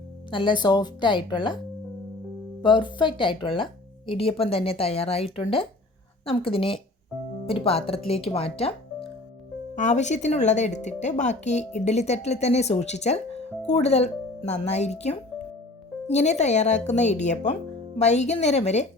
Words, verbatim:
നല്ല സോഫ്റ്റ് ആയിട്ടുള്ള പെർഫെക്റ്റ് ആയിട്ടുള്ള ഇടിയപ്പം തന്നെ തയ്യാറായിട്ടുണ്ട്. നമുക്കിതിനെ ഒരു പാത്രത്തിലേക്ക് മാറ്റാം. ആവശ്യത്തിനുള്ളത് എടുത്തിട്ട് ബാക്കി ഇഡ്ഡലി തട്ടിൽ തന്നെ സൂക്ഷിച്ചാൽ കൂടുതൽ നന്നായിരിക്കും. ഇങ്ങനെ തയ്യാറാക്കുന്ന ഇടിയപ്പം വൈകുന്നേരം വരെ